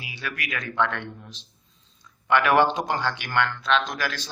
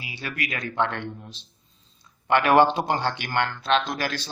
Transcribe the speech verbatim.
lebih daripada Yunus. Pada waktu penghakiman, ratu dari